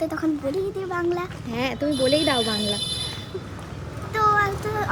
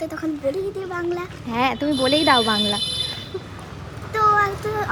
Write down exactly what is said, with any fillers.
তখন বলেই দিই বাংলা। হ্যাঁ তুমি বলেই দাও বাংলা। তো